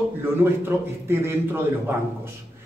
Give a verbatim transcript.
lo nuestro esté dentro de los bancos.